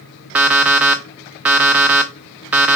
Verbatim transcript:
(no speech)